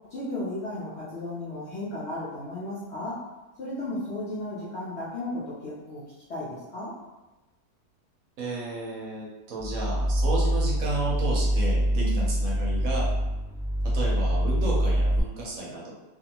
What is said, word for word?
授業以外の活動にも変化があると思いますか？それとも掃除の時間だけのことを聞きたいですか？えーっと、じゃあ、掃除の時間を通してできたつながりが、例えば運動会や文化祭など、